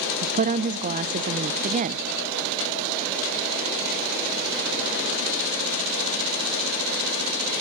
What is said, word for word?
He put on his glasses and looked again.